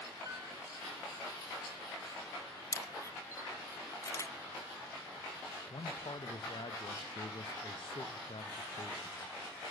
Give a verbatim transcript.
One part of his address gave us a certain classification.